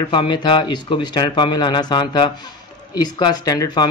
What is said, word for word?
Form में था, इसको भी स्टैंडर्ड फॉर्म में लाना आसान था। इसका स्टैंडर्ड फॉर्म